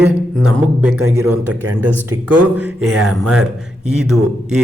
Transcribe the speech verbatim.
ನಮಗೆ ಬೇಕಾಗಿರುವಂಥ candle stick hammer. ಇದು